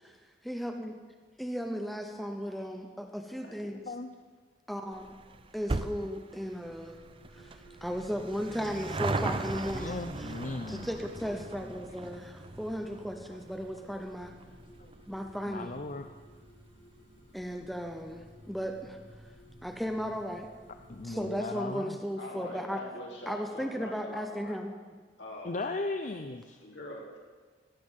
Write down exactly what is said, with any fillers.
He helped me. He helped me last time with um a, a few things um in school, and uh I was up one time at four o'clock in the morning to take a test that was uh four hundred questions, but it was part of my my final. My Lord. And um but I came out all right. So that's what I'm going to school for. But I I was thinking about asking him. Dang.